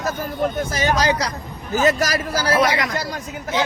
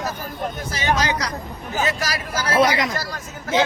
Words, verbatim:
एक गाडी